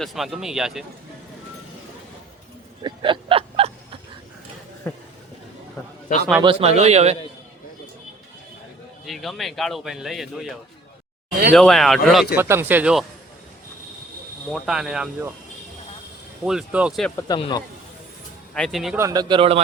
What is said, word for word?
ચશ્મા ગમી ગયા છે. ચશ્મા બસમાં જોઈએ હવે જે ગમે કાળું પાઈને લઈએ જોઈએ હવે. જો ભાઈ અઢળક પતંગ છે, જો મોટા ને આમ જો ફૂલ સ્ટોક છે પતંગનો. અહીંથી નીકળો ને ડગર રોડમાં